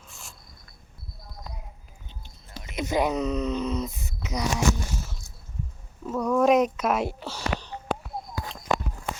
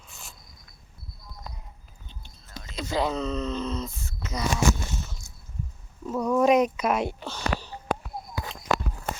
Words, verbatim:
ನೋಡಿ ಫ್ರೆಂಡ್ಸ್, ಕಾಯಿ ಬೋರೆಕಾಯಿ